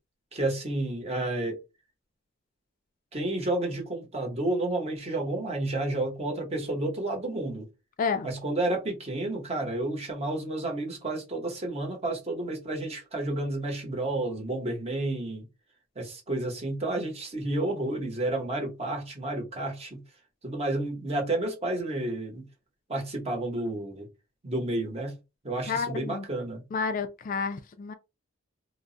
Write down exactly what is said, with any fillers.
que assim, é, quem joga de computador normalmente joga online, já joga com outra pessoa do outro lado do mundo. É. Mas quando eu era pequeno, cara, eu chamava os meus amigos quase toda semana, quase todo mês, pra gente ficar jogando Smash Bros, Bomberman, essas coisas assim. Então a gente se ria horrores. Era Mario Party, Mario Kart, tudo mais. Até meus pais me participavam do, do meio, né? Eu acho isso Cara, bem bacana. Mario Kart.